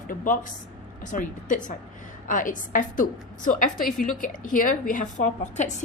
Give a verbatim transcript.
the box, sorry, the third side, uh, it's F two. So F two, if you look at here, we have four pockets